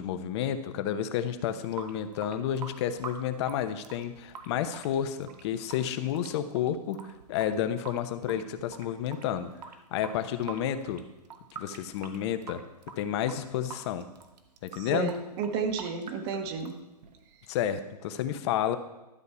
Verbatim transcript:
movimento, cada vez que a gente está se movimentando, a gente quer se movimentar mais, a gente tem mais força, porque você estimula o seu corpo, é, dando informação para ele que você está se movimentando. Aí, a partir do momento que você se movimenta, você tem mais disposição. Tá entendendo? Entendi, entendi. Certo. Então, você me fala